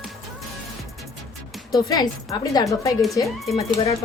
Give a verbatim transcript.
તો ફ્રેન્ડ્સ, આપણી દાળ બફાઈ ગઈ છે, તેમાંથી વરાળ